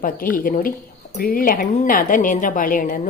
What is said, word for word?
ಬಗ್ಗೆ ಈಗ ನೋಡಿ ಒಳ್ಳೆ ಹಣ್ಣಾದ ನೇಂದ್ರ ಬಾಳೆಹಣ್ಣನ್ನು